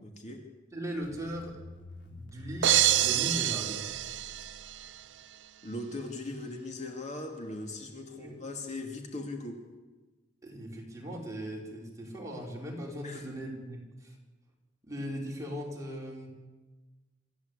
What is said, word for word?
Ok. Quel est l'auteur du livre Les Misérables? L'auteur du livre Les Misérables, si je me trompe pas, c'est Victor Hugo. Et effectivement, t'es, t'es, t'es fort, hein. J'ai même pas besoin de te donner les, les différentes, euh,